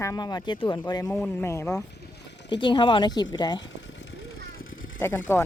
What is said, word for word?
ถามมาว่าเจ๊ต่วนบ่ได้มูลแม่บ่ที่จริงเขาบอกในคลิปอยู่ได้แต่ก่อนก่อน